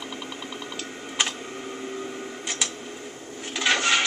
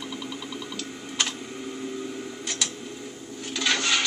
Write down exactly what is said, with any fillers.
(no speech)